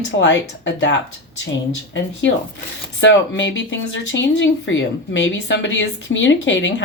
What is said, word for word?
to light, adapt, change, and heal. So maybe things are changing for you. Maybe somebody is communicating